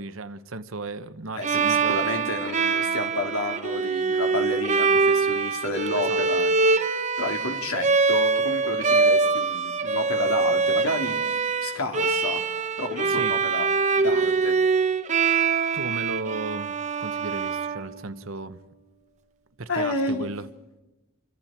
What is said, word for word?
cioè nel senso è no, è Eh sì, sicuramente non non stiam parlando di una ballerina professionista dell'opera, Esatto. però il concetto tu comunque lo definiresti un- un'opera d'arte, magari scarsa, però comunque Sì, un'opera d'arte. tu come lo considereresti? Cioè nel senso per te è arte Eh, quello?